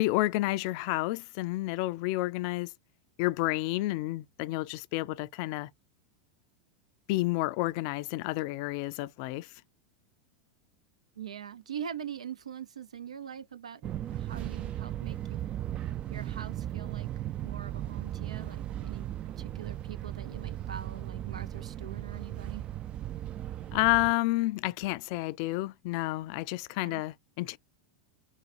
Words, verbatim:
reorganize your house and it'll reorganize your brain, and then you'll just be able to kind of be more organized in other areas of life. Yeah. Do you have any influences in your life about how you help make you, your house feel like more of a home to you? Like any particular people that you might follow, like Martha Stewart or anybody? Um, I can't say I do. No, I just kind of